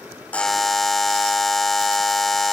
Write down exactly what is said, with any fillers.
(no speech)